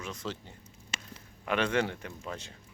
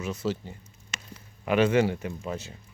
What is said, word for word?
вже сотні, а резини тим паче.